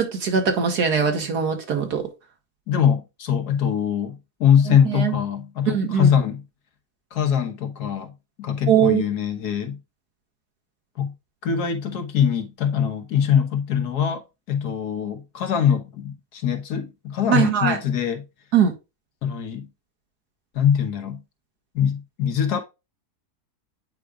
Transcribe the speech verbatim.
ちょっと違ったかもしれない、私が思ってたのと。でも、そう、えっと、温泉とね。か、あとうんうん。火山、火山とかが結構有おー、名で、僕が行った時に行った、あの、印象に残ってるのは、えっと、火山の地熱火山の地はいはい。熱で、うん。あの、いなんて言うんだろう、み水た